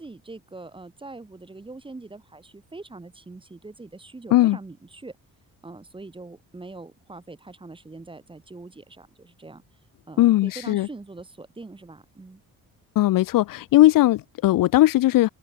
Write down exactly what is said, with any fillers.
自己这个呃在乎的这个优先级的排序非常的清晰，对自己的需求非嗯。常明确，嗯、所以就没有花费太长的时间在在纠结上，就是这样，呃，可嗯，以非常是。迅速的锁定，是吧？嗯嗯，没错。因为像呃，我当时就是